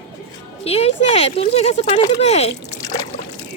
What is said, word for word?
কি হয়েছে? তুলসী গাছে পানি দেবে?